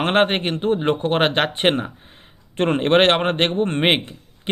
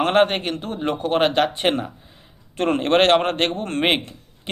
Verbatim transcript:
বাংলাতে কিন্তু লক্ষ্য করা যাচ্ছে না। চলুন এবারে আমরা দেখব মেঘ।